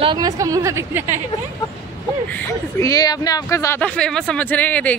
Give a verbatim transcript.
Blog में इसका मुंह दिख जाए। ये अपने आप को ज्यादा फेमस समझ रहे हैं, ये देख